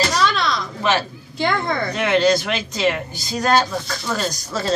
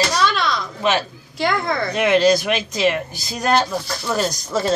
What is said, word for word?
Donna! What? Get her. There it is, right there. You see that? Look, look at this. Look at it.